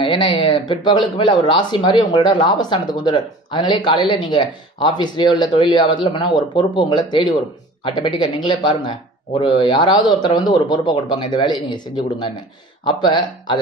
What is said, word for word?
ஏன்னா பிற்பகலுக்கு மேலே அவர் ராசி மாதிரி உங்களோட லாபஸ்தானத்துக்கு வந்துடுறார். அதனாலே காலையில் நீங்கள் ஆஃபீஸ்லேயோ இல்லை தொழில் வியாபாரத்தில் பண்ணால் ஒரு பொறுப்பு உங்களை தேடி வரும். ஆட்டோமேட்டிக்காக நீங்களே பாருங்கள், ஒரு யாராவது ஒருத்தர் வந்து ஒரு பொறுப்பை கொடுப்பாங்க, இந்த வேலையை நீங்கள் செஞ்சு கொடுங்கன்னு. அப்போ அது